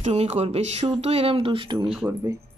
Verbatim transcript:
দুষ্টুমি করবে, শুধু এরম দুষ্টুমি করবে।